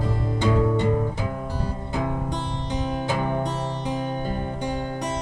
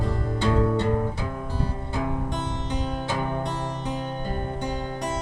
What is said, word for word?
(no speech)